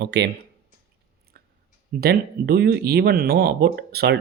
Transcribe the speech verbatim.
Okay. Then, do you even know about salt?